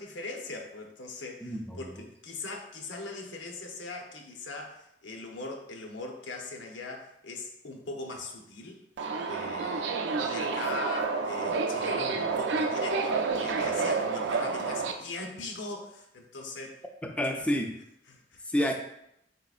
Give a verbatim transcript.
diferencia. Entonces, mm. porque quizás quizás la diferencia sea que quizás el humor, el humor que hacen allá es un poco más sutil. Eh, y acá, eh, es un poco más directo, y al pico. Entonces, sí, sí,